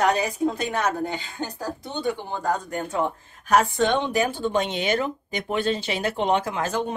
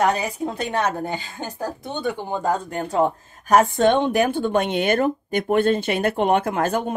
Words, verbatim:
Parece que não tem nada, né? Está tudo acomodado dentro, ó. Ração dentro do banheiro. Depois a gente ainda coloca mais alguma